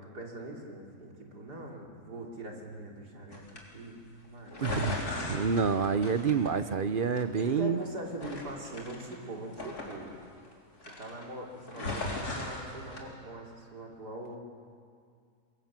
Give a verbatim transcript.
Tu pensa nisso? Assim, tipo, não, vou tirar essa coisa do Instagram aqui, mas... Não, aí é demais, aí é bem... O que você acha de assim, vamos supor, tipo, você tá namorando, você tá namorando com essa sua atual